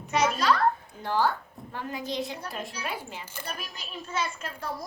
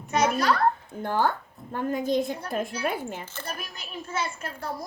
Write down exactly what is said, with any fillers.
Serio? No, mam nadzieję, że ktoś weźmie. Robimy imprezkę w domu?